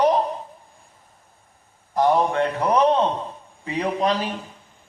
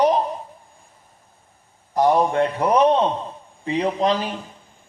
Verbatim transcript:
आओ बैठो, पियो पानी।